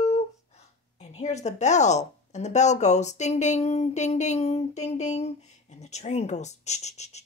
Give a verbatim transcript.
And here's the bell. And the bell goes ding, ding, ding, ding, ding, ding. And the train goes ch-ch-ch-ch.